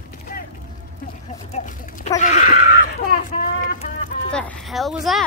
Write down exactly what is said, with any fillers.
What the hell was that?